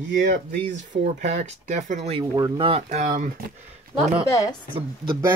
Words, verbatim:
Yep, these four packs definitely were not um, not, were not the best. The, the best.